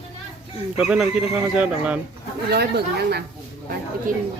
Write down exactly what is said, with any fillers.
ก็ไปนั่งกินข้าวเช้าต่างร้านร้อยเบิ่งยังนะไปไปกิน